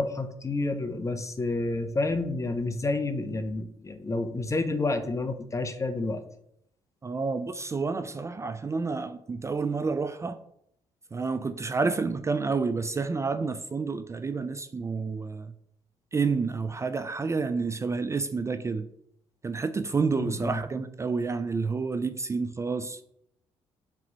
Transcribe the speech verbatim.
بروحها كتير، بس آه، فاهم يعني مش زي يعني يعني لو مش زي دلوقتي اللي انا كنت عايش فيها دلوقتي. اه بص، هو انا بصراحة عشان انا كنت اول مرة اروحها، فانا ما كنتش عارف المكان قوي. بس احنا قعدنا في فندق تقريبا اسمه آه، ان او حاجة حاجة يعني شبه الاسم ده كده. كان حتة فندق بصراحة م- جامد قوي، يعني اللي هو ليه بسين خاص،